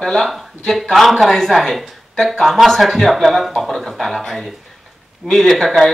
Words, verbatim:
आपल्याला जे काम करायचं आहे त्या कामासाठी आपल्याला वापर करता आला पाहिजे. मी लेखक आहे,